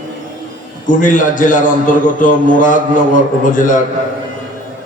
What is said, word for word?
কুমিল্লা জেলার অন্তর্গত মুরাদনগর উপজেলার